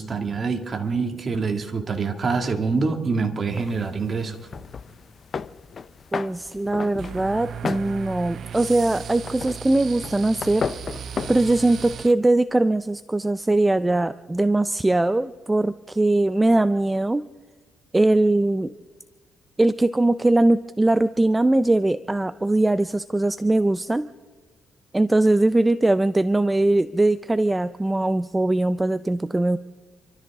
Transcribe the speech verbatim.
gustaría dedicarme y que le disfrutaría cada segundo y me puede generar ingresos. Pues la verdad, no. O sea, hay cosas que me gustan hacer, pero yo siento que dedicarme a esas cosas sería ya demasiado porque me da miedo el, el que como que la, nut- la rutina me lleve a odiar esas cosas que me gustan. Entonces definitivamente no me dedicaría como a un hobby, a un pasatiempo que me